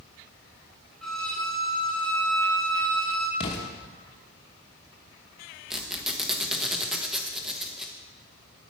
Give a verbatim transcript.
(no speech)